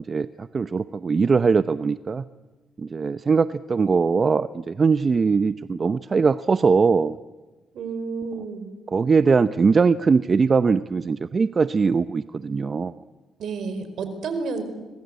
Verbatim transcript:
이제 학교를 졸업하고 일을 하려다 보니까 인제 생각했던 거와 인제 현실이 좀 너무 차이가 커서 어 음. 거기에 대한 굉장히 큰 괴리감을 느끼면서 인제 회의까지 오고 있거든요. 네. 어떤 면